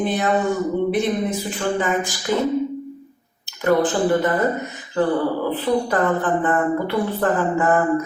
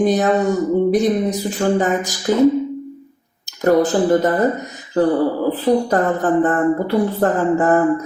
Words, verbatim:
Я беременный с учебында айтыш кыйын. Бирок ошондо дагы сууктап алгандан, бутун бузагандан,